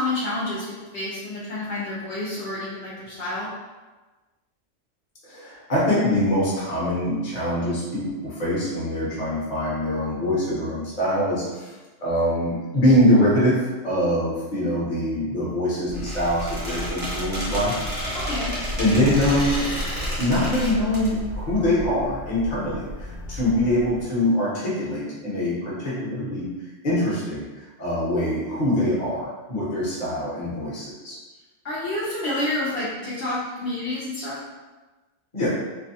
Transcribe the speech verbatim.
common challenges people face when they're trying to find their voice or even like their style? I think the most common challenges people face when they're trying to find their own voice or their own style is um, being derivative of you know the the voices and styles that they're influenced by, Okay. and then um, not really knowing who they are internally to be able to articulate in a particularly interesting uh, way who they are, what their style and voice is. Are you familiar with like TikTok communities and stuff? Yeah.